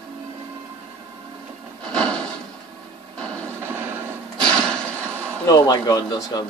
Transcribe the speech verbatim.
Oh mein Gott, das gab